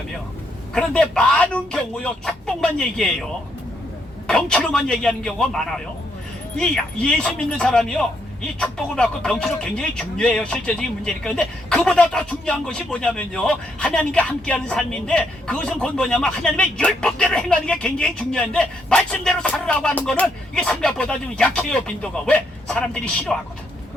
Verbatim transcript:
그런데 많은 경우요 축복만 얘기해요. 병치료만 얘기하는 경우가 많아요. 이 예수 믿는 사람이요 이 축복을 받고 병치료 굉장히 중요해요. 실제적인 문제니까. 근데 그보다 더 중요한 것이 뭐냐면요 하나님과 함께하는 삶인데 그것은 곧 뭐냐면 하나님의 율법대로 행하는 게 굉장히 중요한데 말씀대로 살으라고 하는 거는 이게 생각보다 좀 약해요. 빈도가. 왜? 사람들이 싫어하거든.